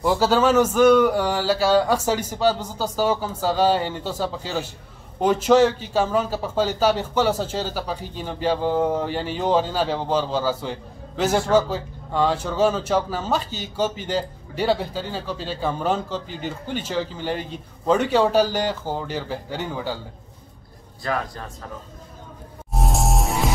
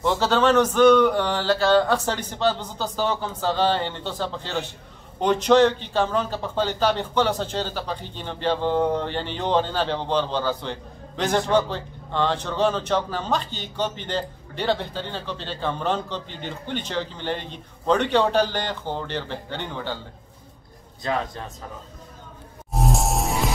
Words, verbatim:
او قدرمنو زه لکه هغه سړي صفات به زه تاسو ته وکړم چې هغه یعنې تاسو په خیره شي او چایو کې کامران که په خپل تابې خپله څه چایو ته پخېږي نو بیا به یعنې یو وارې نه بیا به بار بار راسوی وزټ وکړئ چرګانو چوک نه مخکې کاپي دی ډېره بهترینه کاپي دی کامران کاپي ډېر ښکلي چایو کې میلاویږي وړوکی هوټل دی خو ډېر بهترین هوټل دی جار جار سلام